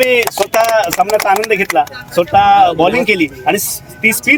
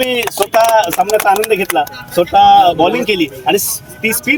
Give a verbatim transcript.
स्वतः सामन्याचा आनंद घेतला, स्वतः बॉलिंग केली आणि ती स्पिन